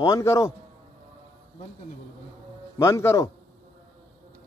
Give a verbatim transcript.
On करो, बंद करने बोलो, बंद करो।